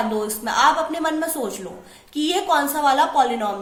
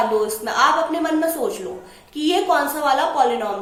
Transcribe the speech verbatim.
दोस्त, अब अपने मन में सोच लो कि ये कौन सा वाला पॉलिनॉमियल